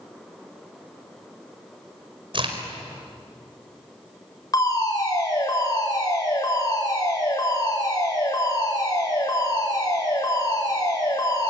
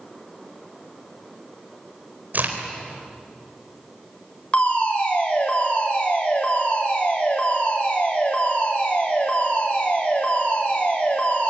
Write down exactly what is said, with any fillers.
(no speech)